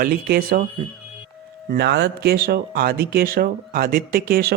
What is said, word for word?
मलिक केशव, नारद केशव, आदि केशव, आदित्य केशव,